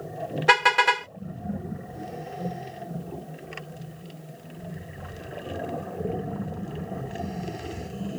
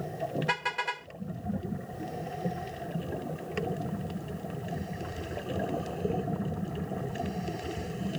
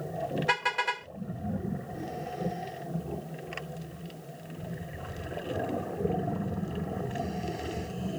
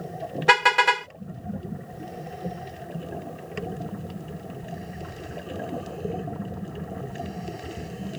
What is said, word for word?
(no speech)